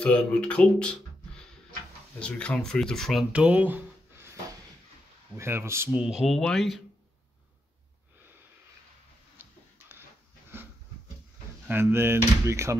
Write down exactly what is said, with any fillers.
Fernwood Court. As we come through the front door, we have a small hallway and then we come